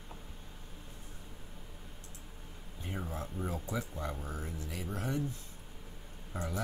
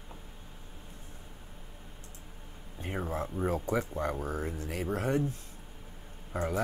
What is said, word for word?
Here, real quick, while we're in the neighborhood, our left